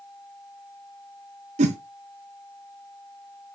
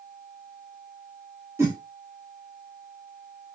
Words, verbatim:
(no speech)